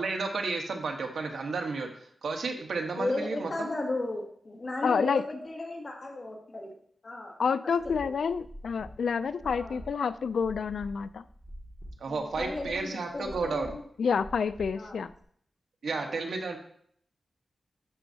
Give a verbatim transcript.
ఏదో ఒకటి చేస్తాం పంటి ఒక్క అందరు మ్యూట్ కౌశిక్ ఇప్పుడు ఎంత మంది మిలియన్ మొత్తం like out of eleven uh, eleven five people have to go down anamata. Oh, five pairs have to go down. Yeah, five pairs. Yeah. Yeah, tell me that.